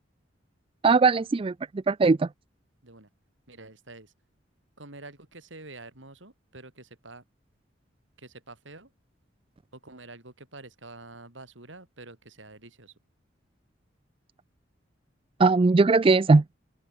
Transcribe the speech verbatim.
Ah, vale, sí, me parece perfecto. De una. Mira, esta es comer algo que se vea hermoso, pero que sepa, que sepa feo, o comer algo que parezca basura, pero que sea delicioso. Am, yo creo que esa.